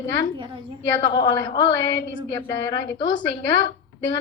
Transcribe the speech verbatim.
dengan ya toko oleh-oleh di setiap daerah gitu, sehingga dengan